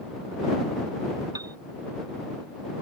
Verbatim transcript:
(no speech)